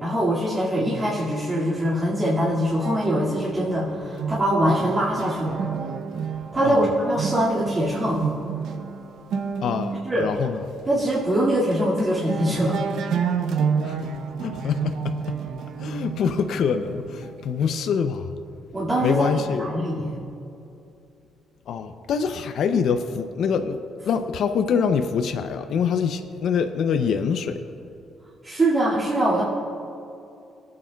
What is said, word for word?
然后我去潜水，一开始只是就是很简单的技术，后面有一次是真的，他把我完全拉下去了，他在我身上拴那个铁秤，啊，是，然后呢？他其实不用那个铁秤，我自己就沉进去了。不可能，不是吧？我当时在海里。哦，但是海里的浮那个让它会更让你浮起来啊，因为它是那个那个盐水。是啊，是啊，我当。